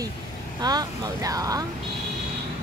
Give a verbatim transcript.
đó, màu đỏ.